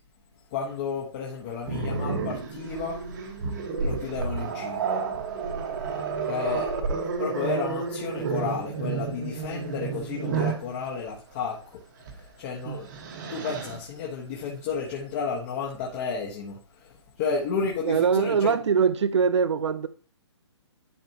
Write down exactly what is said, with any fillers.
quando per esempio la mia Yamal partiva lo chiudevano in cinque. Eh, proprio era un'azione corale quella di difendere, così come era corale l'attacco. Cioè non, tu pensa, ha segnato il difensore centrale al novantatreesimo, cioè l'unico difensore eh, infatti non ci credevo quando